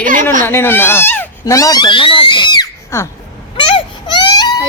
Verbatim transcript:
నేనున్నా నేనున్నా నన్ను ఆడుకో నన్ను ఆడుకో